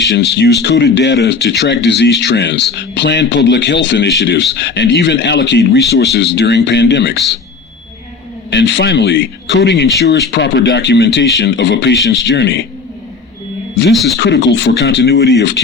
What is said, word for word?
use coded data to track disease trends, plan public health initiatives, and even allocate resources during pandemics. And finally, coding ensures proper documentation of a patient's journey. This is critical for continuity of care.